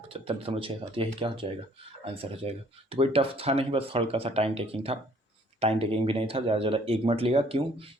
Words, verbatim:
पचहत्तर दशमलव छः सात, यही क्या हो जाएगा आंसर हो जाएगा। तो कोई टफ था नहीं, बस हल्का सा टाइम टेकिंग था। टाइम टेकिंग भी नहीं था, ज़्यादा ज़्यादा एक मिनट लेगा। क्यों?